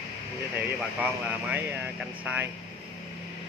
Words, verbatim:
Giới thiệu với bà con là máy canh sai